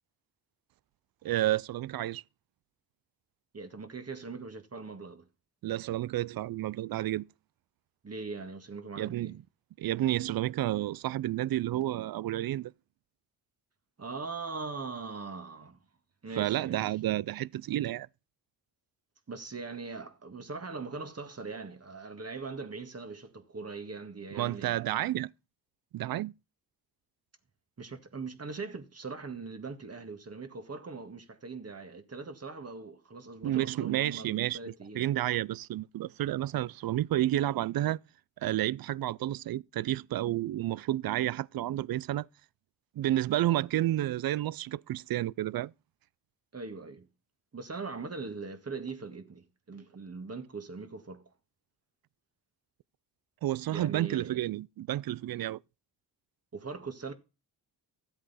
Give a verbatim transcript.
آه، سيراميكا عايزه. يعني طب ما كده كده سيراميكا مش هتدفع المبلغ ده. لا، سيراميكا يدفع المبلغ ده عادي جدا. ليه يعني؟ هو سيراميكا معاه يا قد ايه؟ ابني يا ابني سيراميكا صاحب النادي اللي هو ابو العينين ده. اه ماشي فلا، ده ماشي. ده ده حته تقيله يعني. بس يعني بصراحة لما كانوا استخسر يعني اللعيب عنده أربعين سنة بيشطب كورة يجي عندي ما انت يعمل. دعايه، دعايه. مش محت... مش انا شايف بصراحة ان البنك الاهلي وسيراميكا وفاركو ما- مش محتاجين دعاية، الثلاثة بصراحة بقوا خلاص اثبتوا مش ان هم ماشي بالنسبة ماشي، لي مش محتاجين تقيلة. دعايه، بس لما تبقى فرقه مثلا سيراميكا يجي يلعب عندها آه، لعيب بحجم عبد الله السعيد، تاريخ بقى، ومفروض دعايه حتى لو عنده أربعين سنه. بالنسبه لهم اكن زي النصر جاب كريستيانو كده، فاهم؟ ايوه ايوه. بس انا عامة الفرقة دي فاجئتني، البنك وسيراميكا وفاركو. هو الصراحه البنك اللي يعني فاجئني، البنك اللي فاجئني قوي. وفاركو السنة